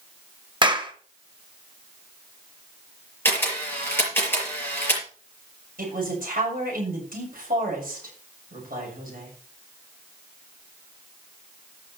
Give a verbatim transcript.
It was a tower in the deep forest, replied Jose.